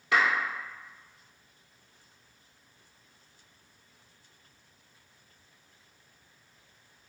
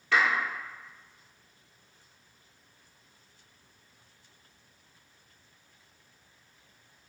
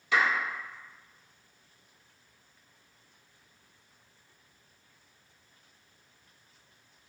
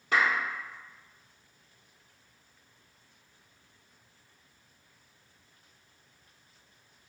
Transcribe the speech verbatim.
(no speech)